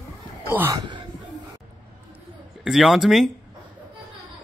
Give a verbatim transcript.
Is he on to me?